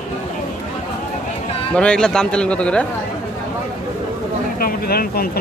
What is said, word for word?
বড় এগুলোর দাম চলেন কত করে? মোটামুটি ধরেন